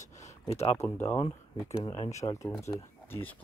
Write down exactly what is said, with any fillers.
mit Up und Down. Wir können einschalten unser Display.